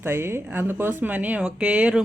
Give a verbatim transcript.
వస్తాయి. అందుకోసమని ఒకే రూమ్